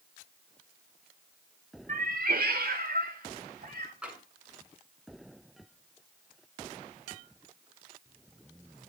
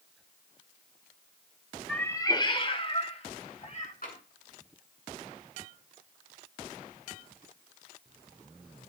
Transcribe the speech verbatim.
(no speech)